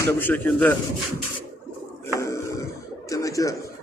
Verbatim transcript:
İşte bu şekilde e, teneke